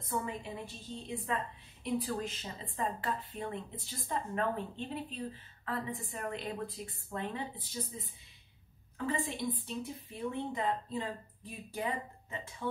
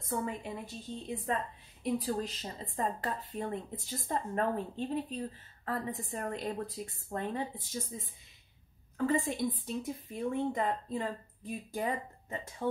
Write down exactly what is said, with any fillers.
soulmate energy here is that intuition. It's that gut feeling. It's just that knowing. Even if you aren't necessarily able to explain it, it's just this, I'm going to say, instinctive feeling that, you know, you get that tells